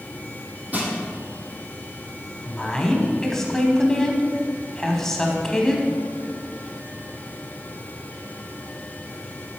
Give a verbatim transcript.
Mine? Exclaimed the man, half suffocated.